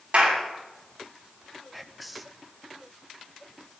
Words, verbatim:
X